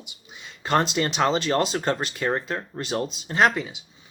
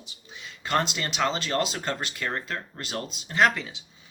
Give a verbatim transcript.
Constantology also covers character, results, and happiness.